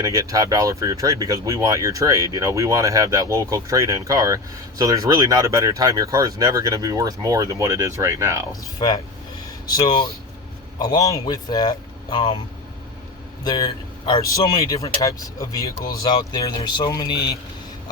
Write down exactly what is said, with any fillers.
going to get top dollar for your trade because we want your trade. You know, we want to have that local trade-in car. So there's really not a better time. Your car is never going to be worth more than what it is right now. That's a fact. So along with that, um, there are so many different types of vehicles out there. There's so many